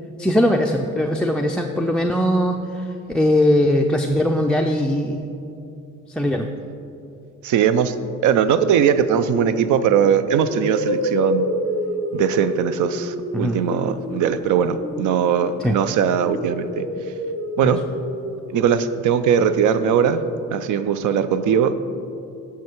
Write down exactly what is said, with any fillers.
Sí se lo merecen, creo que se lo merecen por lo menos eh, clasificar un mundial y salieron. Sí, hemos, bueno, no te diría que tenemos un buen equipo, pero hemos tenido selección decente en esos Ujú. últimos mundiales, pero bueno, no, Sí, no sea últimamente. Bueno, eso. Nicolás, tengo que retirarme ahora. Ha sido un gusto hablar contigo